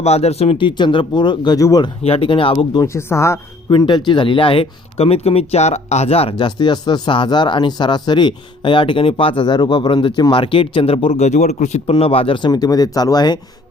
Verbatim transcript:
बाजार समिती चंद्रपूर गजुबड या ठिकाणी आवक दोनशे सहा क्विंटलची झालेली आहे। कमीत कमी चार हजार, जास्तीत जास्त सहा हजार आणि सरासरी या ठिकाणी पाच हजार रुपयापर्यंतचे मार्केट चंद्रपूर गजुबड कृषी उत्पन्न बाजार समितीमध्ये चालू आहे।